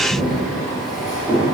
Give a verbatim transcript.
(no speech)